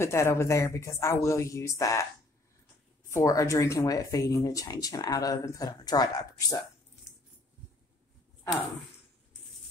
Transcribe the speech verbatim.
put that over there because I will use that for a drinking wet feeding to change him out of and put on a dry diaper. So, um,